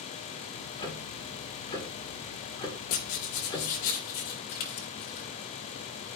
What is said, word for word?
(no speech)